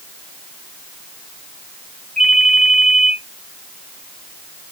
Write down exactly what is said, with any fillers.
(no speech)